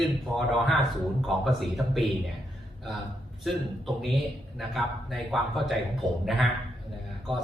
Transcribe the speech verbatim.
ขึ้นพดห้าสิบของภาษีทั้งปีเนี่ยซึ่งตรงนี้นะครับในความเข้าใจของผมนะฮะ